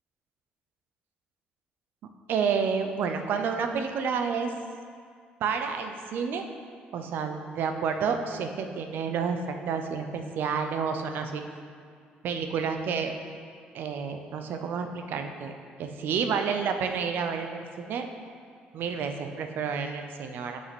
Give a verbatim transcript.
Eh, bueno, cuando una película es para el cine, o sea, de acuerdo, si es que tiene los efectos así especiales o son así películas que, eh, no sé cómo explicar, que, que sí valen la pena ir a ver en el cine, mil veces prefiero ver en el cine, ¿verdad?